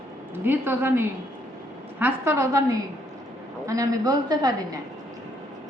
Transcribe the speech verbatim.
দিত জানি হাসতারও জানি মানে আমি বলতে পারি না।